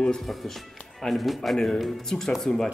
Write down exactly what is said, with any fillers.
ist praktisch eine, eine Zugstation weiter.